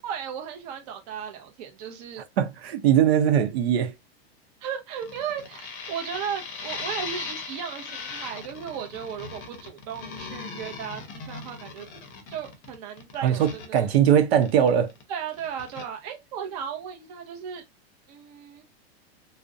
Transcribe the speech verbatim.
会，我很喜欢找大家聊天，就是你真的是很 E 耶。因为我觉得我我也是一样的心态，就是我觉得我如果不主动去约大家吃饭的话，感觉就很难再。你说感情就会淡掉了。对啊，对啊，对啊。哎，我想要问一下，就是嗯，